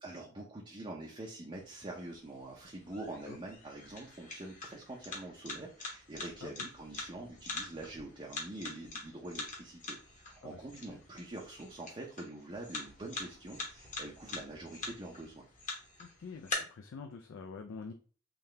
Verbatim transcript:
Alors, beaucoup de villes, en effet, s'y mettent sérieusement, hein. Fribourg, en Allemagne, par exemple, fonctionne presque entièrement au solaire et D'accord. Reykjavik, en Islande, utilise la géothermie et l'hydroélectricité. En Ouais. combinant plusieurs sources, en fait, renouvelables et une bonne gestion, elles couvrent la majorité de leurs besoins. Ok, bah, c'est impressionnant tout ça. Ouais, bon,